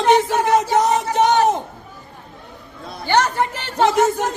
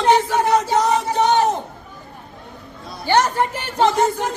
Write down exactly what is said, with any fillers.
मोदी सरकार जाओ जाओ यासाठी